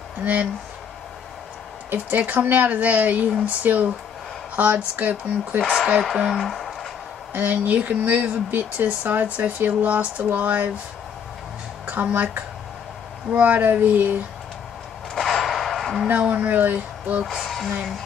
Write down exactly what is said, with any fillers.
and then if they're coming out of there, you can still hard scope them, quick scope them, and then you can move a bit to the side, so if you're last alive, come like right over here, no one really looks, and then